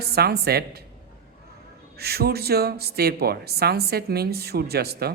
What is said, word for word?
sunset সূর্যাস্তের পর, sunset means সূর্যাস্ত,